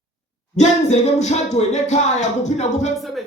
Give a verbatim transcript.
Yenze ke mshado wekhaya kuphinda kuphe emsebenzini.